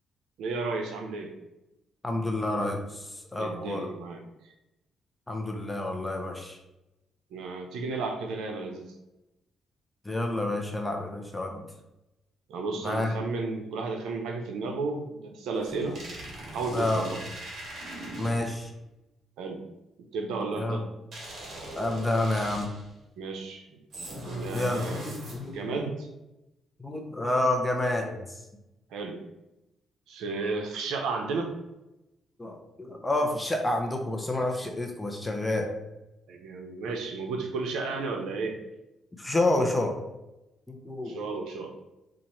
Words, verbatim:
ليه يا ريس عامل ايه؟ الحمد لله يا ريس، إيه ايه الدنيا اخبارك؟ معاك؟ الحمد لله والله يا باشا. ما تيجي نلعب كده لعبة لذيذة. يلا يا باشا، العب يا باشا ود يعني بص معاك. هنخمن، كل واحد يخمن حاجة في دماغه وانت هتسأل أسئلة. حاول توصل لها. اه ماشي. حلو. تبدأ ولا أبدأ؟ يلا ابدا انا يا عم. ماشي. يلا. آه... جماد. اه جماد. حلو. في في الشقة عندنا. اه في الشقة عندكم بس انا ما اعرفش شقتكم بس شغال. ماشي، موجود في كل شقة يعني ولا ايه؟ شهر شهر. شقة وشقة.